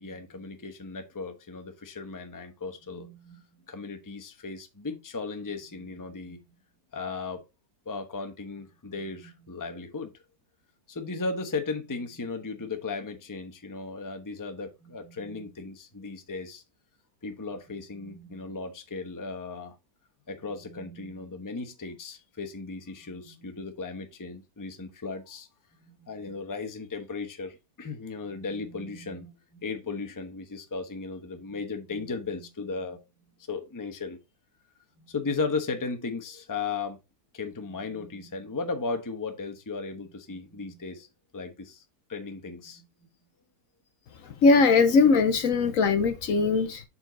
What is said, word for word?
Yeah, and communication networks, you know, the fishermen and coastal communities face big challenges in, you know, the uh, uh, counting their livelihood. So these are the certain things, you know, due to the climate change, you know, uh, these are the uh, trending things these days. People are facing, you know, large scale uh, across the country, you know, the many states facing these issues due to the climate change, recent floods, and, you know, rise in temperature, you know, the Delhi pollution, air pollution, which is causing, you know, the major danger bells to the so nation. So these are the certain things uh, came to my notice. And what about you? What else you are able to see these days, like this trending things? Yeah, as you mentioned, climate change.